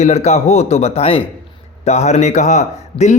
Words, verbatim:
लड़का हो तो बताएं। ताहर ने कहा, दिल्ली